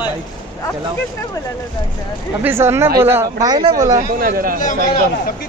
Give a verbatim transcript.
किसने बोला? अभी सर ने बोला, भाई ने बोला।